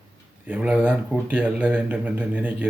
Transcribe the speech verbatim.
எவ்வளவுதான் கூட்டி அள்ள வேண்டும் என்று நினைக்கிறேன்.